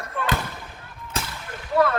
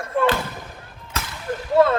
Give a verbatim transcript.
One.